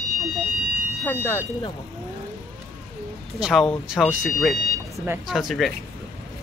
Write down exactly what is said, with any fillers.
喷的这个叫什么？超超市 red 是咩？超市 red。